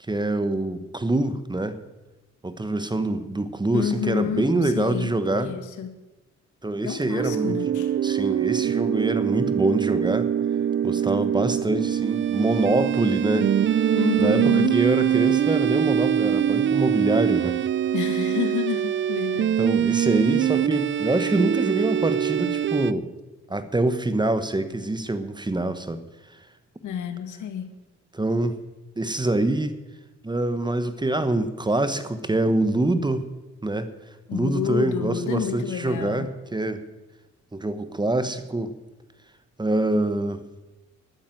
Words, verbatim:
que é o Clue, né? Outra versão do, do Clue, assim, que era bem Uhum, legal de sim, jogar. conheço. Então É um esse aí era clássico, muito. né? Sim, esse jogo aí era muito bom de jogar. Gostava bastante, sim. Monopoly, né? Na época que eu era criança, não era nem o Monopoly, era Banco Imobiliário, né? Então, Verdade. esse aí, só que eu acho que eu nunca joguei uma partida, tipo, até o final, se é que existe algum final, sabe? É, não sei. Então, esses aí, ah, mais o que? Ah, um clássico que é o Ludo, né? O Ludo também Ludo, gosto Ludo é muito bastante de legal. jogar, que é um jogo clássico. Ah,